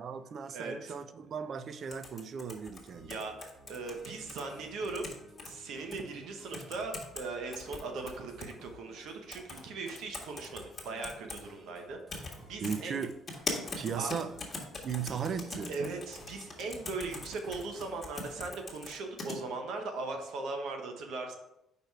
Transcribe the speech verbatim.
Altına Asayla evet. Şu an çok bambaşka şeyler konuşuyor olabilirdik yani. Ya e, biz zannediyorum seninle birinci sınıfta e, en son adam akıllı kripto konuşuyorduk. Çünkü iki ve üçte hiç konuşmadık. Bayağı kötü durumdaydı. Biz Çünkü en... piyasa Aa, intihar etti. Evet. Biz en böyle yüksek olduğu zamanlarda sen de konuşuyorduk. O zamanlarda AVAX falan vardı, hatırlarsın.